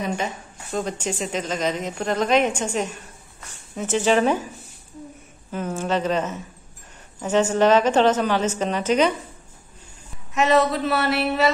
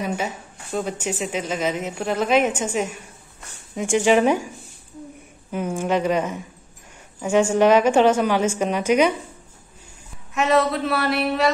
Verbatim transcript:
घंटा खूब अच्छे से तेल लगा रही है, पूरा लगाई अच्छा से नीचे जड़ में हम्म लग रहा है। अच्छा से लगा के थोड़ा सा मालिश करना, ठीक है। Hello good morning.